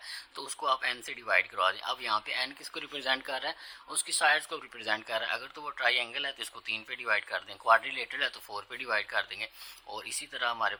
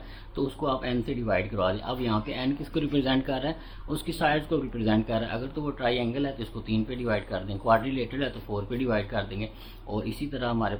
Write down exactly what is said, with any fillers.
तो उसको आप एन से डिवाइड करवा दें। अब यहाँ पे एन किसको रिप्रेजेंट कर रहा है, उसकी साइड्स को रिप्रेजेंट कर रहा है। अगर तो वो ट्राई एंगल है तो इसको तीन पे डिवाइड कर देंगे, क्वाड्रिलेटरल है तो फोर पे डिवाइड कर देंगे। और इसी तरह हमारे